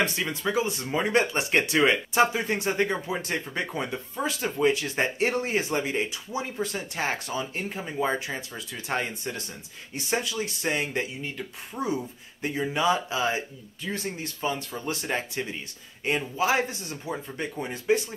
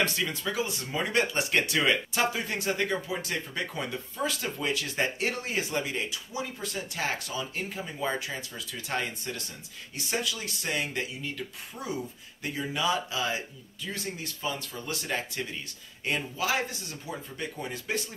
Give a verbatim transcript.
I'm Steven Sprinkle, this is MorningBit, let's get to it. Top three things I think are important today for Bitcoin. The first of which is that Italy has levied a twenty percent tax on incoming wire transfers to Italian citizens, essentially saying that you need to prove that you're not uh, using these funds for illicit activities. And why this is important for Bitcoin is basically